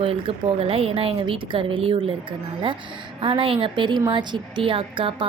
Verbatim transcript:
கோயிலுக்கு போகலை, ஏன்னா எங்கள் வீட்டுக்கார் வெளியூரில் இருக்கிறனால. ஆனால் எங்கள் பெரியம்மா, சித்தி, அக்கா, பா